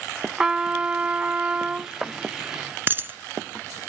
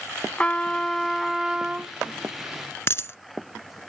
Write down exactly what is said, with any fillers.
(no speech)